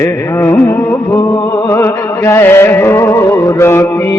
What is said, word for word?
हम भूल गए हो रोकी